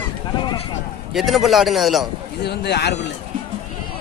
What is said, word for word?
எத்தனை புள்ள ஆடுங்க அதெல்லாம்? இது வந்து ஆறு புள்ள.